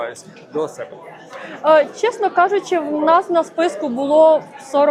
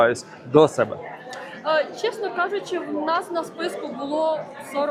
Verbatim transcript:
до себе. Чесно кажучи, в нас на списку було сорок